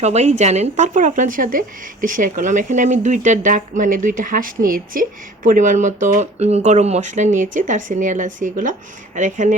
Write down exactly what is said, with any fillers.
সবাই জানেন, তারপর আপনাদের সাথে শেয়ার করলাম। এখানে আমি দুইটা ডাক মানে দুইটা হাঁস নিয়েছি, পরিমাণ মতো গরম মশলা নিয়েছি, তার সিনে এলাচি এগুলো। আর এখানে